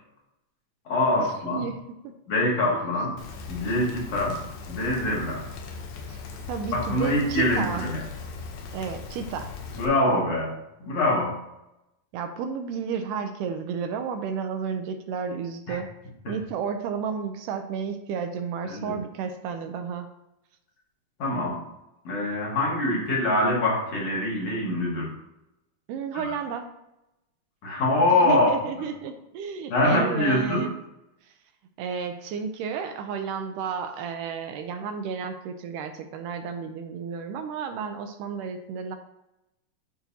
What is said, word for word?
A. Aslan, İyi. B. Kaplan, C. Çita, D. Zebra. Tabii Aklıma ki ilk gelen böyle. Evet, çita. Bravo be. Bravo. Ya bunu bilir, herkes bilir ama beni az öncekiler üzdü. Neyse ortalamamı yükseltmeye ihtiyacım var. Sor birkaç tane daha. Tamam. Ee, hangi ülke lale bahçeleri ile ünlüdür? Hmm, Hollanda. Oo! Nereden Evet. biliyorsun? Ee, çünkü Hollanda e, ya hem genel kültür gerçekten nereden bildiğimi bilmiyorum ama ben Osmanlı Devleti'nde